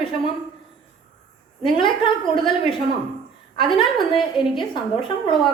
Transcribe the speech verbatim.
വിഷമം, നിങ്ങളെക്കാൾ കൂടുതൽ വിഷമം. അതിനാൽ വന്ന് എനിക്ക് സന്തോഷം ഉളവാക്കും.